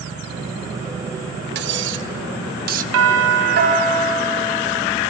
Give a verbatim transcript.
(no speech)